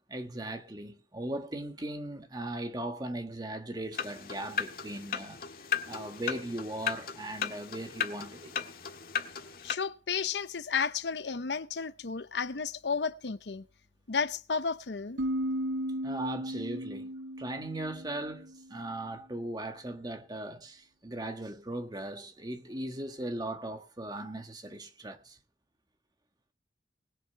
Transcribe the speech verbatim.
Exactly. Overthinking, uh, it often exaggerates that gap between uh, uh, where you are and uh, where you want to be. So, patience is actually a mental tool against overthinking. That's powerful. Uh, absolutely. Training yourself uh, to accept that uh, gradual progress, it eases a lot of uh, unnecessary stress.